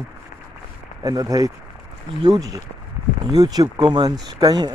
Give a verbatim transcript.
En dat heet YouTube, YouTube Comments. Kan je